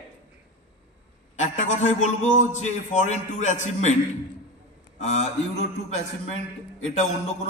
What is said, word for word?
একটা কথাই বলবো যে foreign tour achievement, euro tour achievement এটা অন্য কোনো